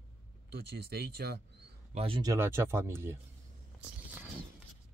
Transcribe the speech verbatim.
Tot ce este aici va ajunge la acea familie.